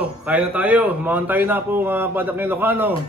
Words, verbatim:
Kain na tayo, maantay na po mga Padang Ilocano.